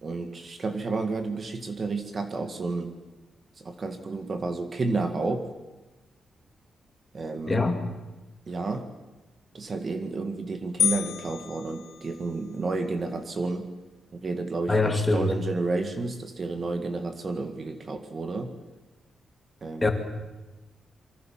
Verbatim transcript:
Und ich glaube, ich habe mal gehört im Geschichtsunterricht, es gab da auch so ein, was auch ganz berühmt war, war so Kinderraub. Ähm, Ja, ja, dass halt eben irgendwie deren Kinder geklaut wurden und deren neue Generation, man redet glaube ah ich ja, von stimmt. Stolen Generations, dass deren neue Generation irgendwie geklaut wurde. Ja. Ähm,